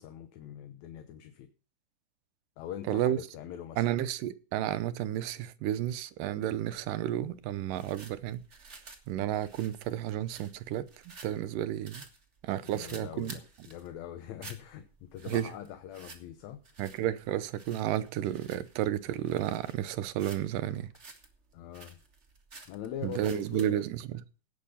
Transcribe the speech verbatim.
ممكن الدنيا تمشي فيه، او انت والله حابب بص، تعمله انا مثلا. نفسي انا عامه نفسي في بيزنس، انا ده اللي نفسي اعمله لما اكبر يعني، ان انا اكون فاتح اجنس موتوسيكلات. ده بالنسبه لي انا خلاص جامد كده قوي هكون. ده، جامد قوي. انت كده حققت احلامك دي صح؟ أنا كده خلاص هكون عملت ال- التارجت اللي انا نفسي اوصله من زمان يعني. اه، انا ليا ده برضو بالنسبه لي بيزنس بقى.